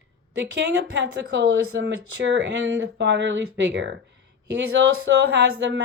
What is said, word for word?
The King of Pentacles is a mature and fatherly figure. He also has the